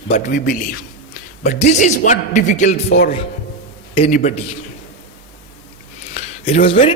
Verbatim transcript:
but we believe. But this is what difficult for anybody. It was very